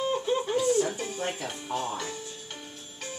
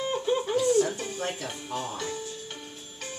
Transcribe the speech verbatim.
It's something like a heart.